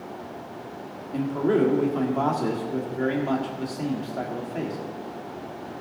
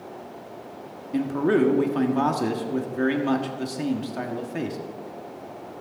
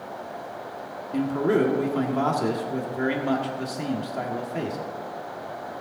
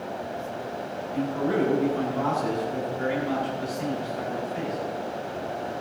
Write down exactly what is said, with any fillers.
In Peru, we find vases with very much the same style of face.